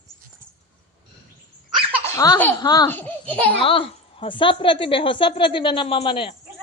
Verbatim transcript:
ಹಾಂ ಹಾಂ ಹಾಂ ಹೊಸ ಪ್ರತಿಭೆ ಹೊಸ ಪ್ರತಿಭೆ ನಮ್ಮ ಮನೆಯ